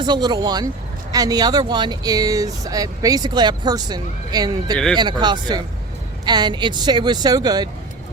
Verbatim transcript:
is a little one, and the other one is uh, basically a person in the in a costume, yeah. And it's it was so good.